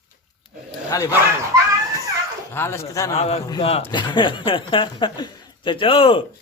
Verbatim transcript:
खाली बरं झालंच की झालं चचो